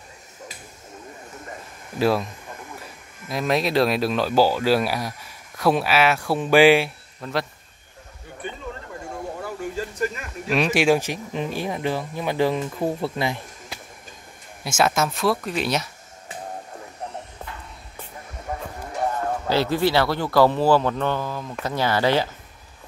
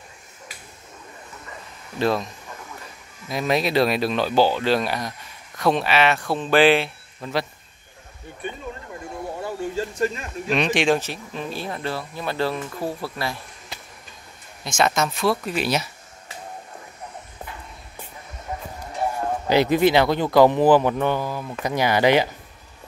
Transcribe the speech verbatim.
Đường. Nên mấy cái đường này đường nội bộ, đường không A, không B, vân vân. Đường chính luôn đó, chứ phải đường nội bộ đâu, đường dân sinh á, đường dân ừ, sinh. Thì đường chính, ừ, ý là đường, nhưng mà đường khu vực này. Này xã Tam Phước quý vị nhé. Đây quý vị nào có nhu cầu mua một một căn nhà ở đây á,